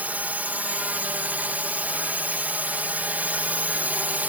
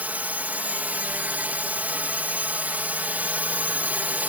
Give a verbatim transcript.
(no speech)